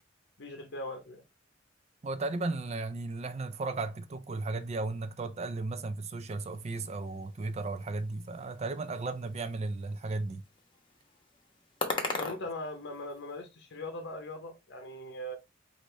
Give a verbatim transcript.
مفيش غير بيها وقت يعني. هو تقريبا يعني اللي احنا نتفرج على التيك توك والحاجات دي، او انك تقعد تقلب مثلا في السوشيال سواء فيس او تويتر او الحاجات دي، فتقريبا اغلبنا بيعمل ال- الحاجات دي. طب انت ما ما ما ما مارستش رياضه بقى، رياضه يعني؟